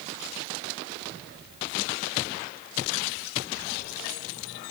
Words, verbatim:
(no speech)